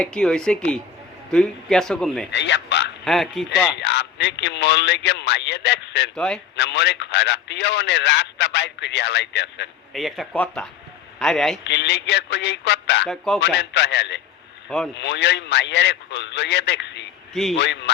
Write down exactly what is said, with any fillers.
কি হইছে কি তুই কেসো কমনে এই আব্বা হ্যাঁ কি কয় আপনি কি মোর লাগি মাইয়া দেখছেন তাই না মোরে খরাতিয়া ওনে রাস্তা বাইর করি হালাইতেছেন এই একটা কথা আরে আই কি লাগি কই এই কথা কোনেন তো হেলে হন মুই ওই মাইয়ারে খোঁজ লইয়া দেখছি কি ওই